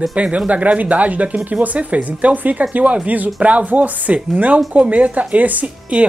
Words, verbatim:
dependendo da gravidade daquilo que você fez. Então fica aqui o aviso para você, não cometa esse erro.